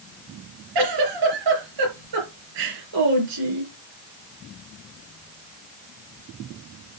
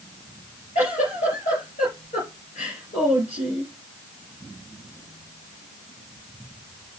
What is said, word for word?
Oh, gee.